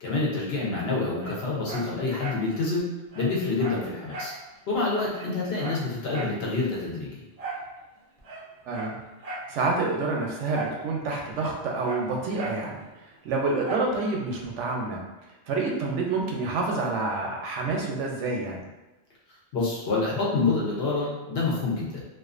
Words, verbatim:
كمان التشجيع المعنوي أو مكافآت بسيطة لأي حد بيلتزم ده بيفرق جدًا في الحماس، ومع الوقت أنت هتلاقي الناس بتتقبل التغيير ده تدريجي. فعلًا. ساعات الإدارة نفسها بتكون تحت ضغط أو بطيئة يعني، لو الإدارة طيب مش متعاونة، فريق التمريض ممكن يحافظ على حماسه ده إزاي يعني؟ بُص، هو الإحباط من بُطء الإدارة ده مفهوم جدًا.